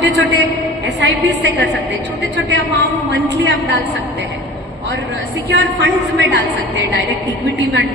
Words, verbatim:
छोटे छोटे S I P से कर सकते हैं, छोटे छोटे अमाउंट मंथली आप डाल सकते हैं और सिक्योर फंड्स में डाल सकते हैं, डायरेक्ट इक्विटी में